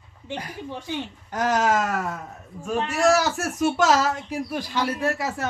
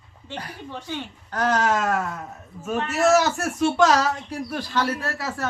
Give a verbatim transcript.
দেখতেছি বসেন যদিও আছে সুপা কিন্তু শালিদের কাছে